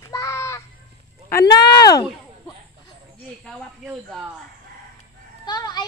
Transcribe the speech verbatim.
Ano? Hindi, kawap yun ah.